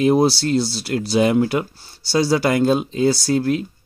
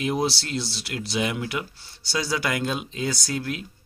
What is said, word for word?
A O C is its diameter, such that angle A C B